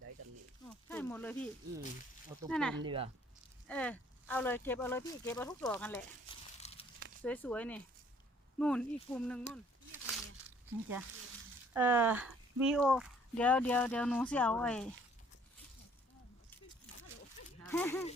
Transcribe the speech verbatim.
ได้กันนี่ใช่หมดเลยพี่อืมเอาตรงๆดีกว่าเออเอาเลยเก็บเอาเลยพี่เก็บเอาทุกดอกกันแหละสวยๆนี่นู่นอีกกลุ่มหนึ่งนู่นนี่จ้ะเอ่อวีโอเดี๋ยวเดี๋ยวเดี๋ยวหนูสิเอาไอ้